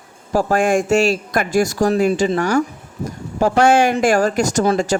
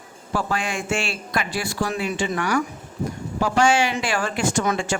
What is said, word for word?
Papaya అయితే cut చేసుకొని తింటున్నా. పపాయ అంటే ఎవరికి ఇష్టం ఉండదు?